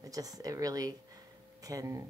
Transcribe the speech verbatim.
It just, it really can